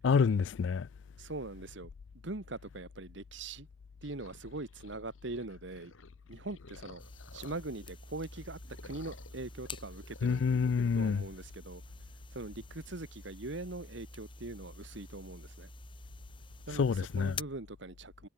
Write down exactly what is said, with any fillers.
あるんですね。そうなんですよ。文化とかやっぱり歴史っていうのがすごいつながっているので、日本ってその島国で交易があった国の影響とかを受けてるとは思うんですけど、その陸続きがゆえの影響っていうのは薄いと思うんですね。なのでそこの部分とかに着目